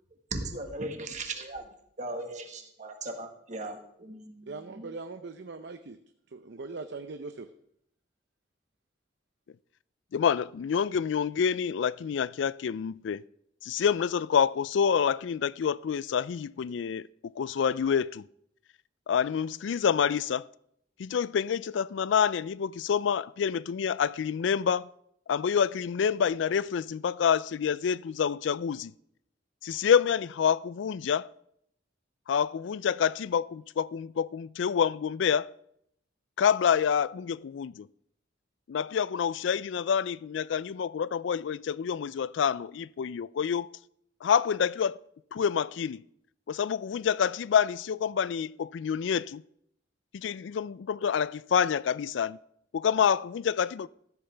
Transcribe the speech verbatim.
Ya ng'ombe, ya ng'ombe zima maiki. Ngoja achangie Joseph. Jamani, mnyonge mnyongeni, lakini haki yake mpe. C C M mnaweza tukawakosoa, lakini nitakiwa tuwe sahihi kwenye ukosoaji wetu. Ah, nimemsikiliza Marisa. Hicho kipengele cha thelathini na nane nilipokisoma pia nimetumia akili mnemba, ambayo akili mnemba ina reference mpaka sheria zetu za uchaguzi. C C M yani hawakuvunja hawakuvunja katiba kumchukua kum, kumteua mgombea kabla ya bunge kuvunjwa. Na pia kuna ushahidi nadhani miaka nyuma kuna watu ambao walichaguliwa mwezi wa tano, ipo hiyo. Kwa hiyo hapo inatakiwa tuwe makini. Kwa sababu kuvunja katiba ni sio kwamba ni opinion yetu. Hicho mtu anakifanya kabisa. Kwa kama kuvunja katiba